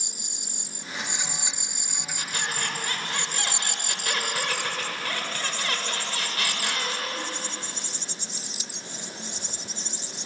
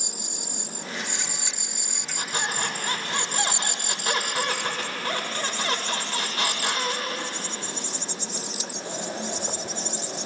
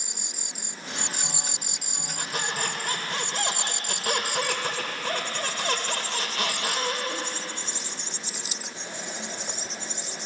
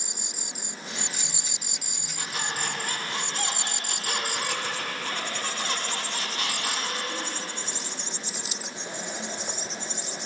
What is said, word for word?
(no speech)